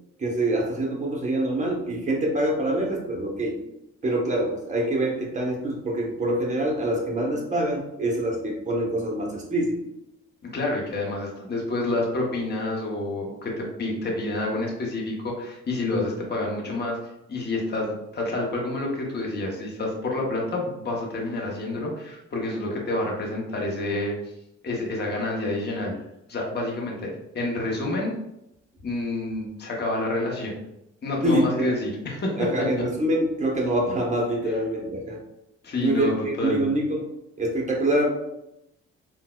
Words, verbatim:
que se, hasta cierto punto sería normal y gente paga para verles, pues ok. Pero claro, pues hay que ver qué tan explícito, porque por lo general a las que más les pagan es a las que ponen cosas más explícitas. Claro, y que además están después las propinas o que te, pi- te piden algo en específico y si lo haces te pagan mucho más y si estás tal, tal cual como lo que tú decías, si estás por la plata vas a terminar haciéndolo porque eso es lo que te va a representar ese, ese- esa ganancia adicional. O sea, básicamente, en resumen, mm, se acaba la relación. No tengo más que Literal. decir. Ajá, en resumen, creo que no va para más, literalmente. Ajá. Sí, Muy bien, no, muy bien, total. Nico. Espectacular